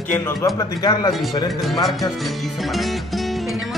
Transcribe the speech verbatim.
quien nos va a platicar las diferentes marcas que aquí se manejan. Tenemos